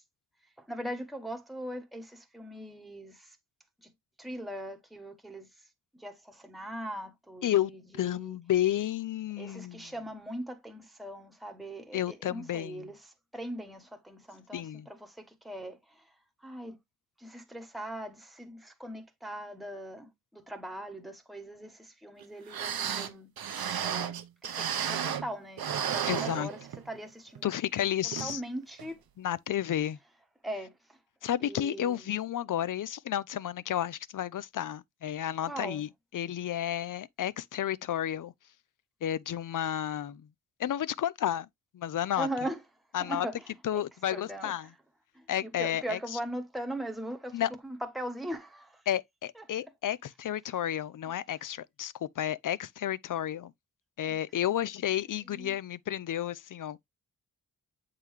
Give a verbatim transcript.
Na verdade, o que eu gosto é esses filmes de thriller, que, que eles de assassinato. Eu de, de, também. Esses que chamam muita atenção, sabe? Eu, eu também. Sei, eles prendem a sua atenção. Então, Sim. assim, para você que quer ai, desestressar, de se desconectar da, do trabalho, das coisas, esses filmes, eles ajudam é, total, né? Exato. Agora, se você tá ali assistindo, tu fica ali totalmente na T V. É. Sabe e... que eu vi um agora, esse final de semana, que eu acho que tu vai gostar. É, anota Qual? aí. Ele é Exterritorial. É de uma... Eu não vou te contar, mas anota. Uhum. Anota que tu, tu vai gostar. É, pior, é, pior ex... que eu vou anotando mesmo. Eu fico não. com um papelzinho. É, é, é Exterritorial, não é extra. Desculpa, é Exterritorial. É, eu achei e guria me prendeu assim, ó.